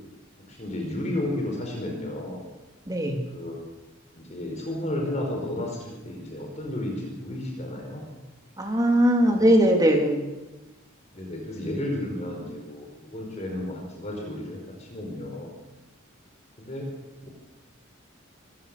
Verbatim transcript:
혹시 이제 유리용기로 사시면요. 네. 그 이제 소금을 하나 더 넣어 놨을 때 이제 어떤 요리인지 보이시잖아요. 아 네네네. 네네. 그래서 예를 들면 이제 뭐 이번 주에는 뭐 한 두 가지 요리를 했다 치면요. 근데 뭐